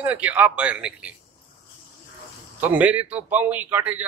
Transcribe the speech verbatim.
कि आप बाहर निकले तो मेरे तो पाँव ही काटे जा